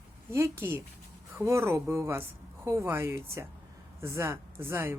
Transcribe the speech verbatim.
Які хвороби у вас ховаються за зайвим